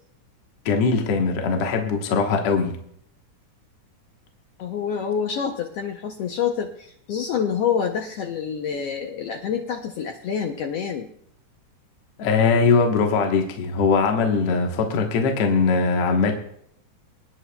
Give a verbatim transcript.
جميل تامر، انا بحبه بصراحة قوي. هو هو شاطر، تامر حسني شاطر. خصوصا ان هو دخل ال- الاغاني بتاعته في الافلام كمان. ايوه برافو عليكي، هو عمل فترة كده كان عمال